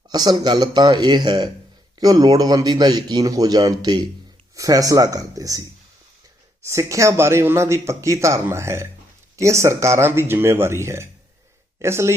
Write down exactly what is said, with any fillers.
ਅਸਲ ਗੱਲ ਤਾਂ ਇਹ ਹੈ ਕਿ ਉਹ ਲੋੜਵੰਦੀ ਦਾ ਯਕੀਨ ਹੋ ਜਾਣ 'ਤੇ ਫੈਸਲਾ ਕਰਦੇ ਸੀ। ਸਿੱਖਿਆ ਬਾਰੇ ਉਹਨਾਂ ਦੀ ਪੱਕੀ ਧਾਰਨਾ ਹੈ ਕਿ ਇਹ ਸਰਕਾਰਾਂ ਦੀ ਜ਼ਿੰਮੇਵਾਰੀ ਹੈ। ਇਸ ਲਈ